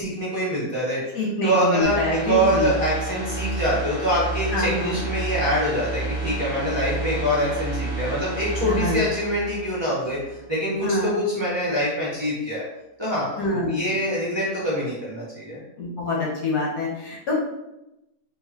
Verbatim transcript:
सीखने को ही मिलता है, राइट? सीखने तो को अगर मिलता आप है। एक और बिल्कुल। एक्सेंट सीख जाते हो तो आपके हाँ, हाँ। चेकलिस्ट में ये ऐड हो जाता है कि ठीक है, मैंने लाइफ में एक और एक्सेंट सीख लिया। मतलब एक छोटी सी हाँ, अचीवमेंट ही क्यों ना हो गई, लेकिन कुछ तो हाँ, कुछ मैंने लाइफ में अचीव किया है। तो हाँ, हाँ। ये रिग्रेट तो कभी नहीं करना चाहिए। बहुत अच्छी बात है। तो